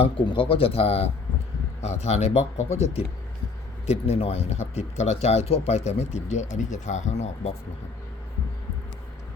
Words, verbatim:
บางกลุ่มเขาก็จะทาทาในบล็อกเขาก็จะติดติดหน่อยๆนะครับติดกระจายทั่วไปแต่ไม่ติดเยอะอันนี้จะทาข้างนอกบล็อกนะครับ